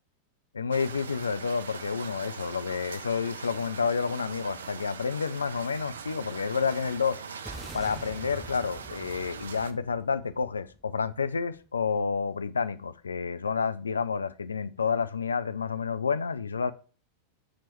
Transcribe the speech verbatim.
Es muy difícil, sobre todo porque uno, eso, lo que eso lo comentaba yo con un amigo, hasta que aprendes más o menos, tío, porque es verdad que en el dos, para aprender, claro, eh, y ya empezar tal, te coges o franceses o británicos, que son las, digamos, las que tienen todas las unidades más o menos buenas y son las